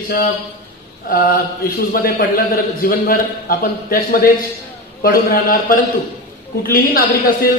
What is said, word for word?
issues मध्ये पडलं तर जीवनभर आपण त्याचमध्येच पडून राहणार, परंतु कुठलीही नागरिक असेल